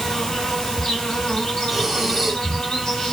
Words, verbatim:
(no speech)